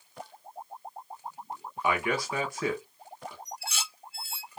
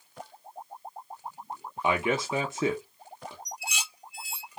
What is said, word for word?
I guess that's it.